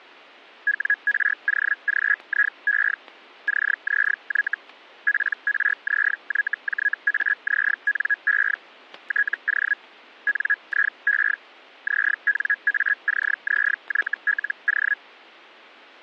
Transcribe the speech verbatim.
(no speech)